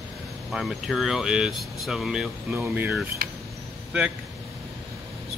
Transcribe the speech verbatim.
My material is seven millimeters thick.